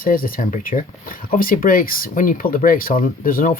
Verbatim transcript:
There's the temperature. Obviously brakes, when you put the brakes on, there's an awful